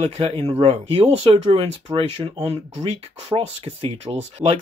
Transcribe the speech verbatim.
in Rome. He also drew inspiration on Greek cross cathedrals like